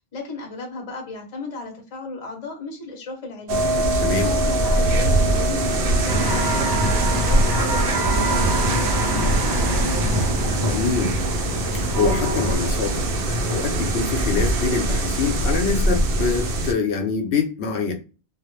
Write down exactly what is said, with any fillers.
لكن أغلبها بقى بيعتمد على تفاعل الأعضاء مش الإشراف العلمي. تمام. ساعتها بقى العلم بيبني نتائجه على دراسات وتجارب حقيقية ومقارنة بين الأبحاث. إمم. هو حتى مع الإصابة أوقات بيكون في خلاف بين الباحثين على نسب ت يعني بيت معين.